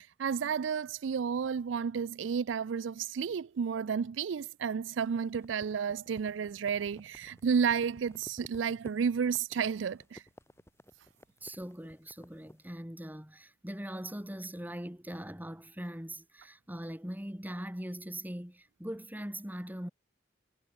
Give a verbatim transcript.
As adults, we all want is eight hours of sleep more than peace and someone to tell us dinner is ready, like it's like reverse childhood. So correct, so correct. And uh, there were also this right uh, about friends. Uh, like my dad used to say, good friends matter